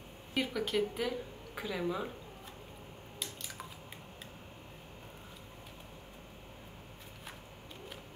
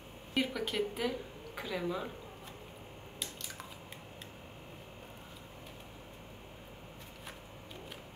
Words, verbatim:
Bir pakette krema.